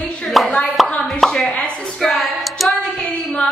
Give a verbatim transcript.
Make sure to like, comment, share, and subscribe. Join the Katie Mom